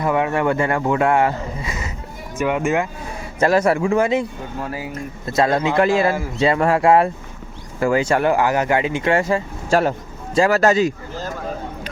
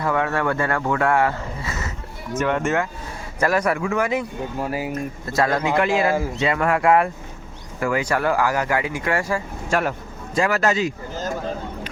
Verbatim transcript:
સવારના બધાના ભોડા જવા દેવા. ચાલો sir, good morning. Good morning. તો ચાલો નીકળીએ. જય મહાકાલ. તો ભાઈ ચાલો આગળ ગાડી નીકળે છે. ચાલો, જય માતાજી.